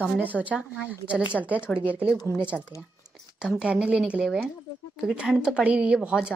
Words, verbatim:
तो हमने सोचा चलो चलते हैं, थोड़ी देर के लिए घूमने चलते हैं। तो हम टहलने के लिए निकले हुए हैं क्योंकि ठंड तो पड़ी रही है बहुत ज़्यादा।